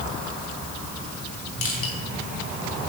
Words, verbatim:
(no speech)